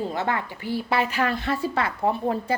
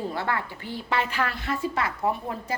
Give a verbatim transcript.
งร้อยบาทจ้ะพี่ปลายทางห้าสิบบาทพร้อมโอนจ้ะ